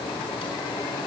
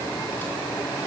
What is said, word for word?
(no speech)